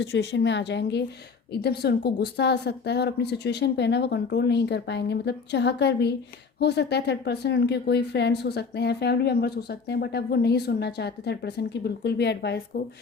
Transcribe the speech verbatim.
Situation में आ जाएंगे, एकदम से उनको गुस्सा आ सकता है और अपनी सिचुएशन पे ना वो कंट्रोल नहीं कर पाएंगे। मतलब चाह कर भी हो सकता है थर्ड पर्सन उनके कोई फ्रेंड्स हो सकते हैं, फैमिली मेम्बर्स हो सकते हैं, बट अब वो नहीं सुनना चाहते थर्ड पर्सन की बिल्कुल भी एडवाइस को।